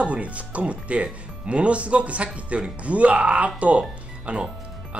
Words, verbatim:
カーブに突っ込むってものすごくさっき言ったようにぐわーっとあのあ